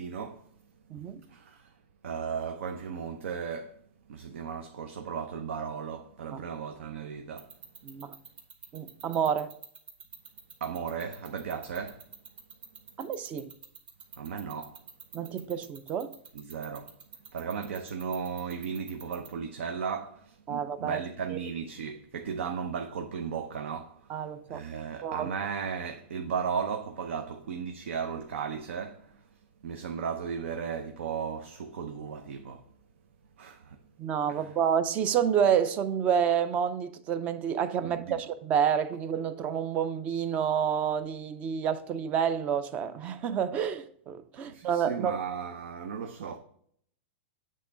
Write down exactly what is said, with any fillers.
Uh-huh. Uh, qua in Piemonte la settimana scorsa ho provato il Barolo per la ah. prima volta nella mia vita. Ma amore. Amore? A te piace? A me sì. A me no. Non ti è piaciuto? Zero. Perché a me piacciono i vini tipo Valpolicella, ah, vabbè, belli tanninici, che ti danno un bel colpo in bocca, no? Ah, lo so. Eh, wow. A me il Barolo, che ho pagato quindici euro il calice, mi è sembrato di bere tipo succo d'uva, tipo. No, vabbè, sì, sono due, son due mondi totalmente di- anche a me Di- piace bere, quindi quando trovo un buon vino di, di alto livello, cioè... Sì, no, no, no. ma non lo so.